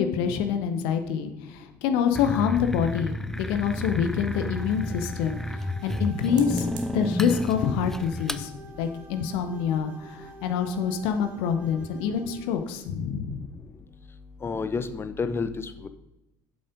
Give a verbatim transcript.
Depression and anxiety can also harm the body. They can also weaken the immune system and increase the risk of heart disease like insomnia and also stomach problems and even strokes. Uh, yes, mental health is